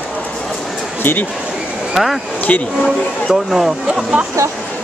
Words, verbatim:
Kitty? Huh? Kitty. Don't know.